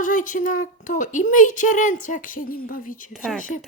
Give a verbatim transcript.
uważajcie na to i myjcie ręce, jak się nim bawicie. Tak,